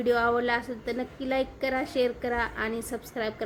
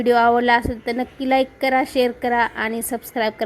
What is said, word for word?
Video आवडला असेल तर नक्की लाईक करा, शेअर करा आणि सबस्क्राईब करा.